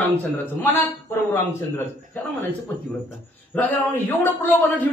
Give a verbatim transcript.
रामचंद्राचं मनात प्रभू रामचंद्राचं त्याला म्हणायचं पतिव्रता. राजा रावण एवढं प्रलोभन